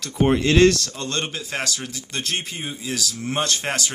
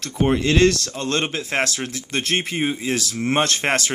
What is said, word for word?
core. It is a little bit faster. The, the G P U is much faster